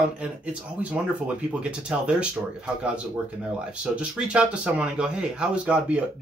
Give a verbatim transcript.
And it's always wonderful when people get to tell their story of how God's at work in their life. So just reach out to someone and go, hey, how is God be